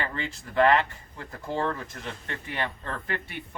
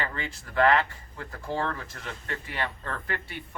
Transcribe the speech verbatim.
Reach the back with the cord, which is a fifty amp or fifty foot